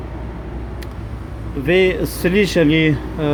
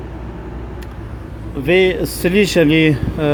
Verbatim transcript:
ve Slijali